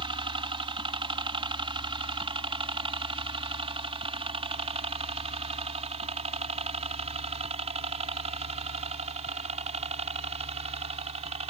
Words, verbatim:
(no speech)